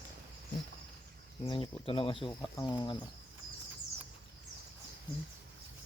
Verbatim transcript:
Tingnan niyo po, ito naman suka ang ano.